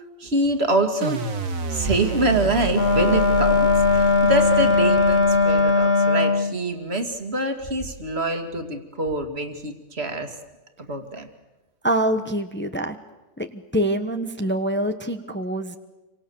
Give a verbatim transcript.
He'd also save my life when it counts. That's the Damon's paradox, right? He miss, but he's loyal to the core when he cares about them. I'll give you that. Like Damon's loyalty goes